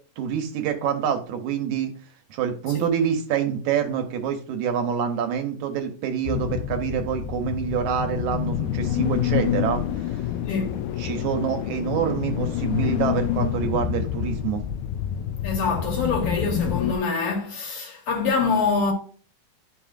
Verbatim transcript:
turistica e quant'altro, quindi cioè il punto Sì. di vista interno è che poi studiavamo l'andamento del periodo per capire poi come migliorare l'anno successivo, eccetera. Sì. Ci sono enormi possibilità per quanto riguarda il turismo. Esatto, solo che io secondo me abbiamo